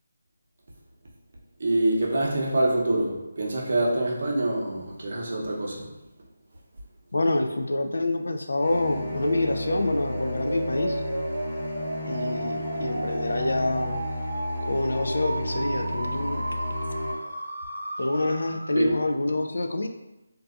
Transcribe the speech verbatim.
¿Y qué planes tienes para el futuro? ¿Piensas quedarte en España o quieres hacer otra cosa? Bueno, en el futuro tengo pensado una migración, bueno, volver a mi país y, y emprender allá con un negocio de pizzería. ¿Tú, tú alguna vez has tenido Sí. algún negocio de comida?